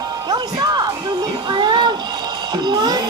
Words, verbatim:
여기 있어. 여기 가요.